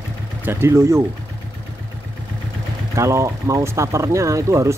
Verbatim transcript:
jadi loyo. Kalau mau starternya itu harus